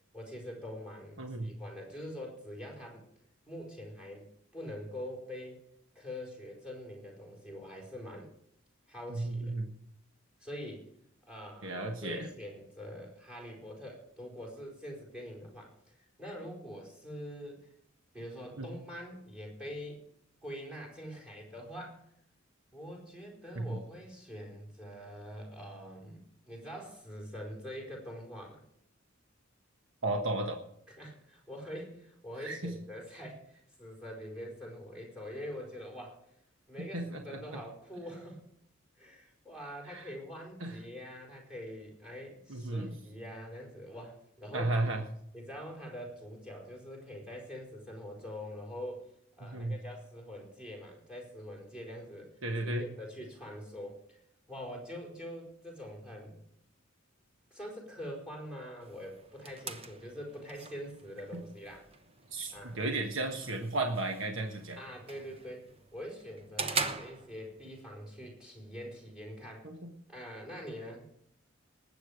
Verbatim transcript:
我其实都蛮喜欢的。就是说，只要它目前还不能够被科学证明的东西，我还是蛮好奇的。嗯，所以呃，我会了解。选择《哈利波特》。如果是现实电影的话，那如果是比如说动嗯漫也被归纳进来的话，我觉得我嗯，会选择，嗯，你知道《死神》这一个动画吗？哦，懂了懂。我会我会选择在死神里面生活一周，因为我觉得哇，每个死神都好酷哦。哇，它可以弯截呀、它可以哎嗯哼，瞬移呀、这样子哇。然哈后哈哈。你知道它的主角就是可以在现实生活中，然后呃那个叫嗯哼，失魂界嘛，在失魂界这样子对对对。自由的去穿梭。哇，我就就这种很算是科幻吗？我也不太清楚，就是不太现实的东西啦。啊有一点像玄幻吧，应该这样子讲。啊，对对对，我会选择到这一些地方去体验体验看。啊，那你呢？